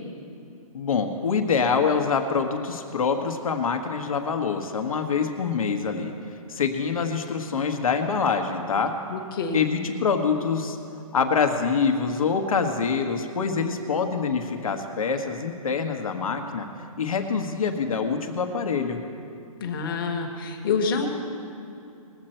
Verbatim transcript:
Bom, o ideal é usar produtos próprios para máquinas de lavar louça, uma vez por mês ali, seguindo as instruções da embalagem, tá? Ok. Evite produtos abrasivos ou caseiros, pois eles podem danificar as peças internas da máquina e reduzir a vida útil do aparelho. Ah, eu já